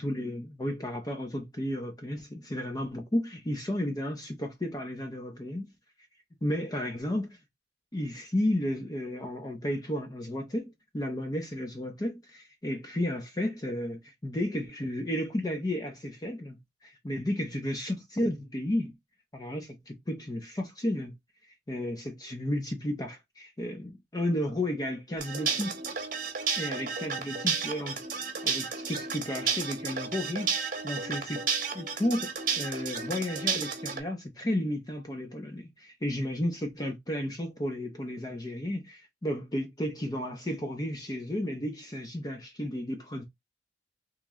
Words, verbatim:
tous les oui, par rapport aux autres pays européens, c'est c'est vraiment beaucoup. Ils sont évidemment supportés par les aides européennes, mais par exemple, ici, le, euh, on, on paye tout en, en zloty. La monnaie, c'est le zloty. Et puis, en fait, euh, dès que tu... Et le coût de la vie est assez faible, mais dès que tu veux sortir du pays, alors là, ça te coûte une fortune. Euh, ça, tu multiplies par euh, un euro égale quatre zlotys. Et avec quatre zlotys, tu vois, avec tout ce que tu peux acheter avec un euro, rien. Donc, c'est, c'est, pour euh, voyager à l'extérieur, c'est très limitant pour les Polonais. Et j'imagine que c'est un peu la même chose pour les, pour les Algériens. Bon, peut-être qu'ils ont assez pour vivre chez eux, mais dès qu'il s'agit d'acheter des, des produits